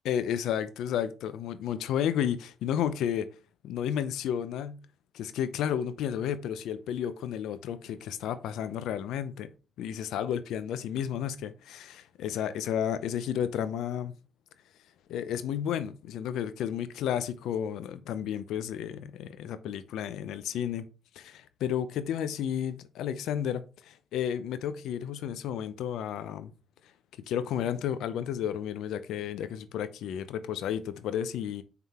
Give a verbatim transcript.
Eh, exacto, exacto, mu- mucho ego y, y uno como que no dimensiona que es que, claro, uno piensa, "Ve, pero si él peleó con el otro, ¿qué, qué estaba pasando realmente? Y se estaba golpeando a sí mismo, ¿no? Es que esa, esa, ese giro de trama eh, es muy bueno, siento que, que es muy clásico también, pues, eh, eh, esa película en el cine. Pero, ¿qué te iba a decir, Alexander? Eh, me tengo que ir justo en este momento a que quiero comer ante- algo antes de dormirme, ya que, ya que estoy por aquí reposadito. ¿Te parece?